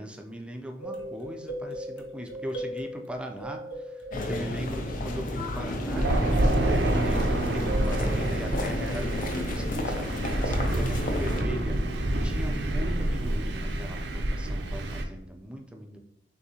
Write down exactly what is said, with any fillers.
Me lembra alguma coisa parecida com isso, porque eu cheguei para o Paraná, eu me lembro que quando eu fui para o Paraná, a terra era vermelha e tinha muito amendoim naquela plantação, naquela fazenda, muito amendoim.